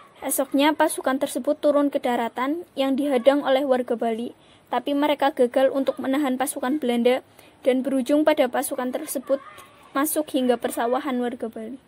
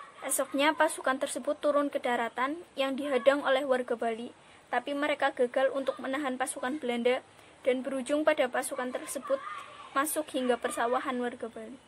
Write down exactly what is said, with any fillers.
Esoknya pasukan tersebut turun ke daratan yang dihadang oleh warga Bali, tapi mereka gagal untuk menahan pasukan Belanda dan berujung pada pasukan tersebut masuk hingga persawahan warga Bali.